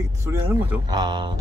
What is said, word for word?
소리 하는 거죠. 아.